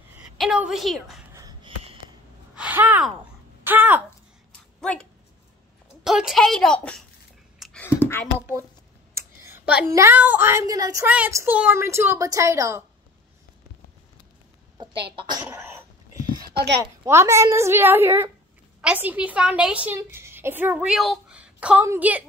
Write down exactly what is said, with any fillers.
And over here. How? How? Like, potato. I'm a potato. But now I'm gonna transform into a potato. Potato. Okay, well, I'm gonna end this video here. S C P Foundation, if you're real, come get